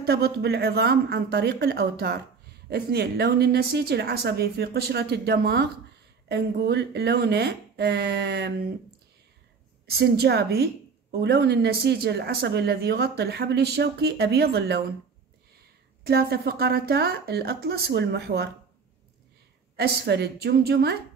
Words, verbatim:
ترتبط بالعظام عن طريق الأوتار. اثنين، لون النسيج العصبي في قشرة الدماغ نقول لونه سنجابي، ولون النسيج العصبي الذي يغطي الحبل الشوكي أبيض اللون. ثلاثة، فقرتا الأطلس والمحور، أسفل الجمجمة